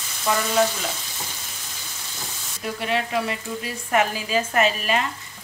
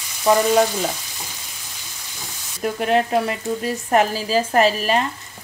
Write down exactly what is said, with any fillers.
করলাগুলা তো করে টমেটোটি ছালনি দিয়ে ছাইলা